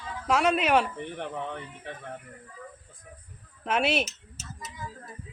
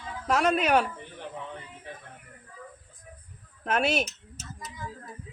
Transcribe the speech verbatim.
నానంది ఏమన్నా నాని